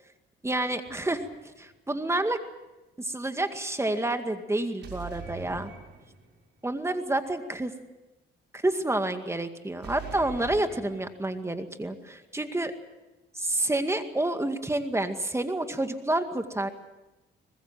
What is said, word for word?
Yani bunlarla kısılacak şeyler de değil bu arada ya. Onları zaten kıs kısmaman gerekiyor. Hatta onlara yatırım yapman gerekiyor. Çünkü seni o ülken, yani seni o çocuklar kurtar.